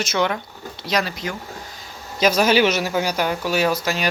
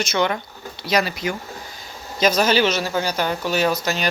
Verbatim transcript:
Вчора я не п'ю. Я взагалі вже не пам'ятаю, коли я останній